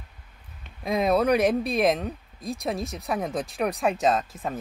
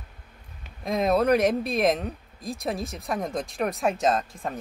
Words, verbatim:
에, 오늘 엠비엔 이천이십사 년도 칠월 사일자 기사입니다.